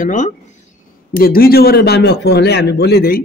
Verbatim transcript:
কেন যে দুই জবরের বামে অক্ষ হলে আমি বলে দেই